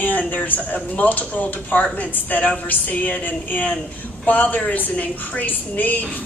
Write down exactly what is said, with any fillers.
and there's uh, multiple departments that oversee it, and, and while there is an increased need